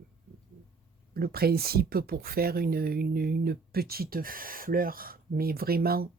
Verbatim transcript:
le principe pour faire une une une petite fleur, mais vraiment